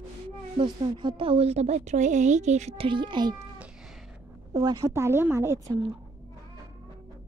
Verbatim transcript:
بصوا هنحط اول طبقة رقيق اهي، جاي في الطريق اهي، وهنحط عليها معلقة سمنة.